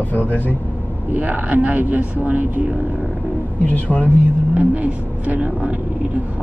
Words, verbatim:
Feel dizzy? Yeah, and I just wanted you in the room. You just wanted me in the room? And they didn't want you to call.